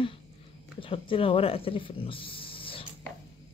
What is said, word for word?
بتحطي لها ورقه تاني في النص.